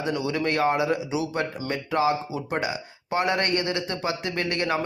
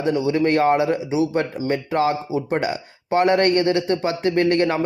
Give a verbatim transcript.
அதன் உரிமையாளர் ரூபர்ட் மெட்ராக் உட்பட பலரை எதிர்த்து பத்து பில்லியன்